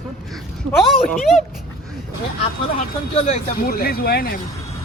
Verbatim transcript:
ও hit আপলে হাতখন কিয় লৈছা মুটলি যোৱাই নাই